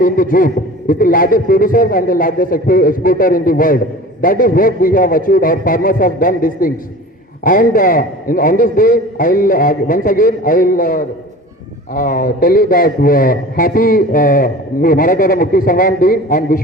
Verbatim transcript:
in the juice is the largest producer and the largest exporter in the world. That is what we have achieved. Our farmers have done these things. And uh, in, on this day, I will uh, once again I will uh, uh, tell you that uh, happy uh, Marathwada Mukti Sangam Day and wish